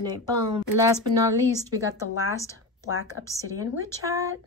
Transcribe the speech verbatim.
Boom. Last but not least, we got the last Black Obsidian Witch hat.